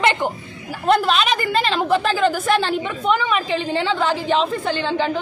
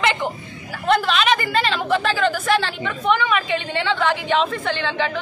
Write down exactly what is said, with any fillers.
ಬೇಕು. ಒಂದು ವಾರದಿಂದ ನಮಗೆ ಗೊತ್ತಾಗಿರೋದು ಸರ್, ನಾನು ಇಬ್ಬರಿಗೆ ಫೋನು ಮಾಡಿ ಕೇಳಿದ್ದೀನಿ ಏನಾದರೂ ಆಗಿದೆಯಾ ಆಫೀಸಲ್ಲಿ ನನ್ನ ಗಂಡು